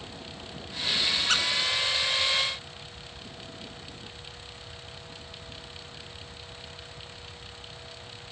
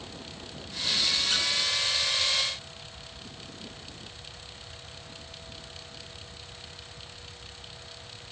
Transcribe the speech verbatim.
(no speech)